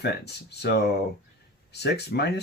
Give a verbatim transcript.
fence. So six minus